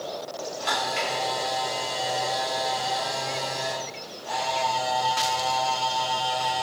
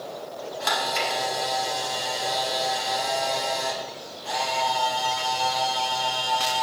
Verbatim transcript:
(no speech)